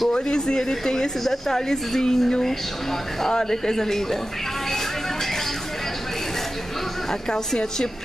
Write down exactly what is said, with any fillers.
Cores e ele tem esse detalhezinho. Olha que coisa linda. A calcinha tipo